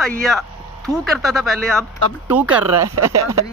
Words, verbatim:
तू करता था पहले, अब अब तू कर रहा है।